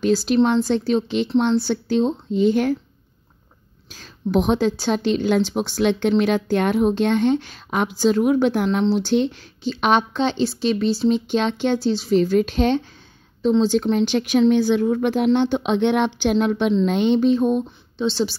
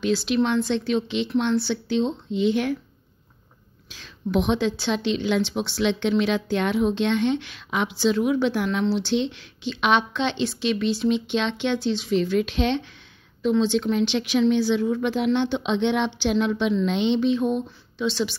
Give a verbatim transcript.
Pastry मान सकती हो, केक मान सकती हो। ये है, बहुत अच्छा लंच बॉक्स लगकर मेरा तैयार हो गया है। आप ज़रूर बताना मुझे कि आपका इसके बीच में क्या क्या चीज़ फेवरेट है, तो मुझे कमेंट सेक्शन में ज़रूर बताना। तो अगर आप चैनल पर नए भी हो तो सब्सक्राइब